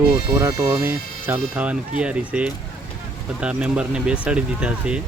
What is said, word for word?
તો ટોરાટો અમે ચાલુ થવાની તૈયારી છે, બધા મેમ્બરને બેસાડી દીધા છે.